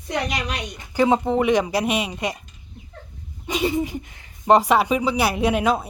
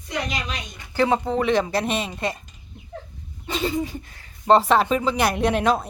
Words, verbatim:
เสื้อใหญ่มาอีกคือมาปูเหลื่อมกันแห้งแท้บ่สาดพื้นบางใหญ่เรือน้อย